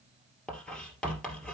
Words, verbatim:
(no speech)